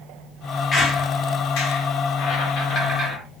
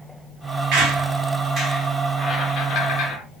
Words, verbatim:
(no speech)